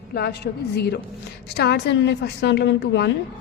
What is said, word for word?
Last zero. Stars ఎన్ని ఉన్నాయి? First దాంట్లో మనకి వన్,